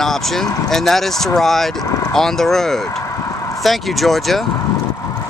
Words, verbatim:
option, and that is to ride on the road. Thank you, Georgia.